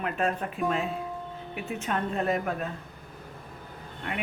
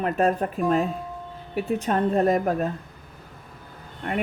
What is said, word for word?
मटारचा खिमा आहे, किती छान झाला आहे बघा. आणि